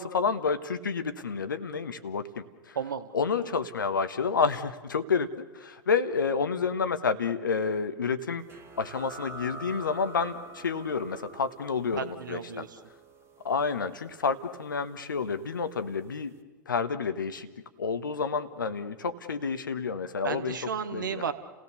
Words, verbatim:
falan böyle türkü gibi tınlıyor. Dedim neymiş bu bakayım. Tamam. Onu çalışmaya başladım. Aynen çok garipti. Ve e, onun üzerinden mesela bir e, üretim aşamasına girdiğim zaman ben şey oluyorum mesela tatmin oluyorum o süreçten. Aynen çünkü farklı tınlayan bir şey oluyor. Bir nota bile bir perde bile değişiklik olduğu zaman hani çok şey değişebiliyor mesela. Bende şu an ne var?